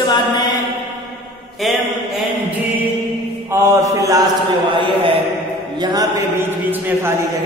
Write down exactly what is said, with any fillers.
बाद में M N G और फिर लास्ट में वाई है, यहाँ पे बीच बीच में खाली जगह